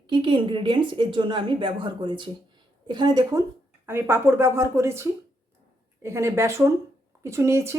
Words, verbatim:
কি কি ইনগ্রেডিয়েন্টস এর জন্য আমি ব্যবহার করেছি। এখানে দেখুন আমি পাঁপড় ব্যবহার করেছি, এখানে বেসন কিছু নিয়েছি,